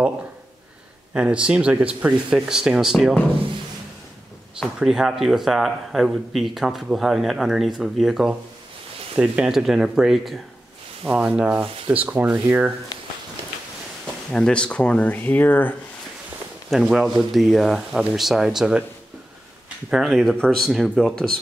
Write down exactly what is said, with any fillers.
and it seems like it's pretty thick stainless steel, so I'm pretty happy with that. I would be comfortable having that underneath of a vehicle. They bent it in a brake on uh, this corner here and this corner here, then welded the uh, other sides of it. Apparently the person who built this